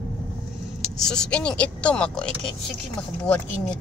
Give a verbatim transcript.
Sus, ining ito mako. Eh, sige, makabuwad init.